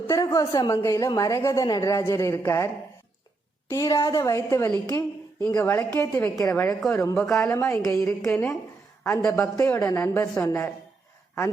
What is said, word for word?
உத்தரகோச மங்கையில மரகத நடராஜர் இருக்கார். தீராத வயிற்று வலிக்கு இங்க வழக்கேத்தி வைக்கிற வழக்கம் ரொம்ப காலமா இங்க இருக்குன்னு அந்த பக்தையோட நண்பர் சொன்னார்.